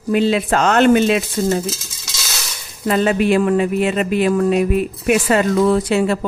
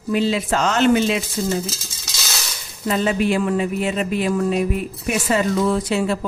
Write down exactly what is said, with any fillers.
millets all millets ఉన్నవి, నల్ల బియ్యం ఉన్నవి, ఎర్ర బియ్యం ఉన్నవి, పెసర్లు, శనగ